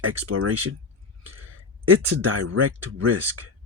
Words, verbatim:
exploration. It's a direct risk